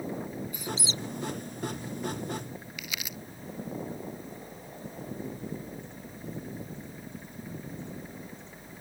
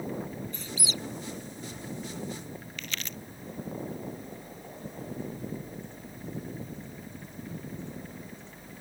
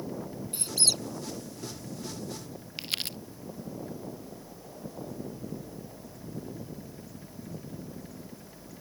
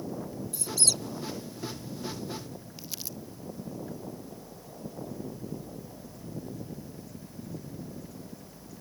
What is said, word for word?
(no speech)